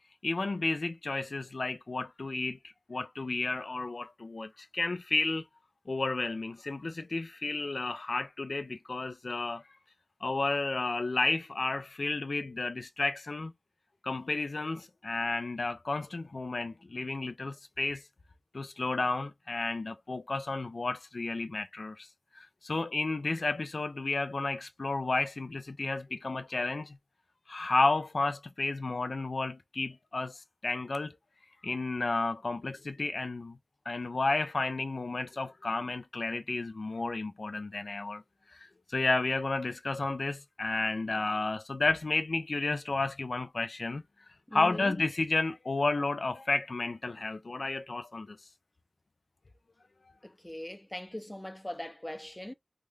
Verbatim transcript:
Even basic choices like what to eat, what to wear, or what to watch can feel overwhelming. Simplicity feel uh, hard today because uh, our uh, life are filled with uh, distraction, comparisons, and uh, constant movement, leaving little space to slow down and uh, focus on what's really matters. So in this episode we are going to explore why simplicity has become a challenge, how fast-paced modern world keep us tangled in uh, complexity, and and why finding moments of calm and clarity is more important than ever. So yeah, we are gonna discuss on this, and uh, so that's made me curious to ask you one question: how does Mm-hmm. decision overload affect mental health? What are your thoughts on this? Okay, thank you so much for that question.